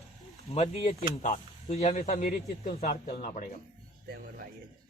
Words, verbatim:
मदीय चिंता, तुझे हमेशा मेरी चित्त के अनुसार चलना पड़ेगा।